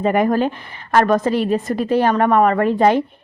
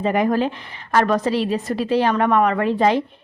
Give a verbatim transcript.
জায়গায় হলে আর বছরে ঈদের ছুটিতেই আমরা মামার বাড়ি যাই।